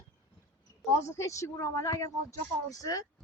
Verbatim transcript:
Hozir hech kim uraman, agar hozir jafo ursa